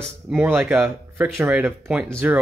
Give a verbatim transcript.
It's more like a friction rate of zero point zero